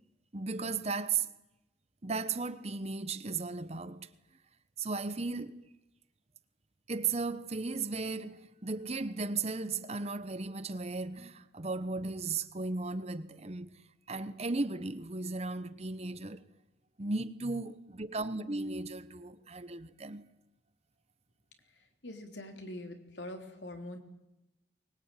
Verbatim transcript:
because that's that's what teenage is all about. So I feel it's a phase where the kid themselves are not very much aware about what is going on with them, and anybody who is around a teenager need to become a teenager to handle with them. Yes, exactly. With a lot of hormone